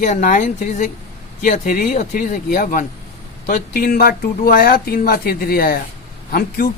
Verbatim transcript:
किया nine, three से किया थ्री और थ्री से किया वन, तो तीन बार टू टू आया, तीन बार थ्री थ्री आया। हम क्यों